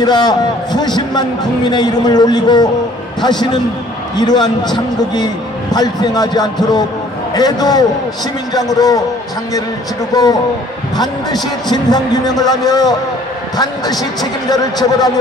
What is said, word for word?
수십만 국민의 이름을 올리고 다시는 이러한 참극이 발생하지 않도록 애도 시민장으로 장례를 치르고 반드시 진상규명을 하며 반드시 책임자를 처벌하며